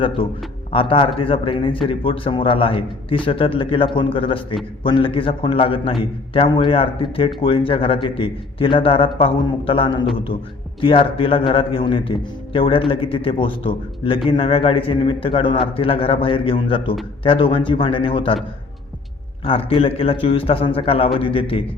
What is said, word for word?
जातो. आता आरतीचा प्रेग्नन्सी रिपोर्ट समोर आला आहे. ती सतत लकीला फोन करत असते, पण लकीचा फोन लागत नाही. त्यामुळे आरती थेट कोळींच्या घरात येते. तिला दारात पाहून मुक्ताला आनंद होतो. ती आरतीला घरात घेऊन येते. तेवढ्यात लकी तिथे पोहोचतो. लकी नव्या गाडीचे निमित्त काढून आरतीला घराबाहेर घेऊन जातो. त्या दोघांची भांडणे होतात. आरती लकीला चोवीस तासांचा कालावधी देते.